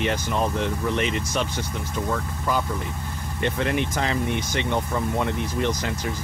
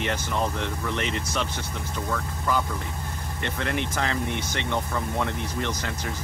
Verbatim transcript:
and all the related subsystems to work properly. If at any time the signal from one of these wheel sensors